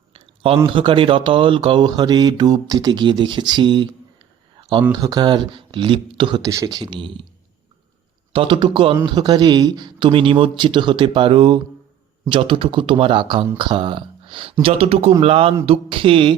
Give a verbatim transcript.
অন্ধকারের অতল গহ্বরে ডুব দিতে গিয়ে দেখেছি অন্ধকার লিপ্ত হতে শেখেনি। ততটুকু অন্ধকারেই তুমি নিমজ্জিত হতে পারো যতটুকু তোমার আকাঙ্ক্ষা, যতটুকু ম্লান দুঃখে